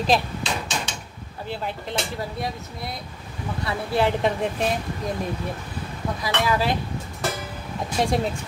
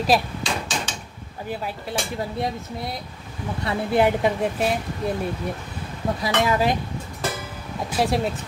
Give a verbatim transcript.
ठीक है। अब ये वाइट कलर की बन गई। अब इसमें मखाने भी ऐड कर देते हैं। ये लीजिए मखाने आ गए, अच्छे से मिक्स